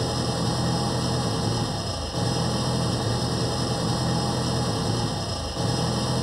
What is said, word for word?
(no speech)